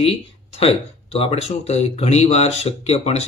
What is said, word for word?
થઈ તો આપણે શું થાય ઘણીવાર શક્ય પણ